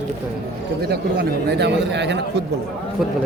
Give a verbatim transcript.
কেউ এটা কুরবানি হবে না, এটা আমাদের এখানে খুদ বলে খুদ বলে